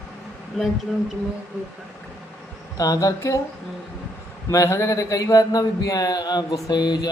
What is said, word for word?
lunch lunch ਮੈਂ ਕੋਈ ਫਰਕ ਤਾਂ ਕਰਕੇ ਮੈਂ ਸਮਝਿਆ ਕਿਤੇ ਕਈ ਵਾਰ ਨਾ ਬੀਬੀਆਂ ਗੁੱਸੇ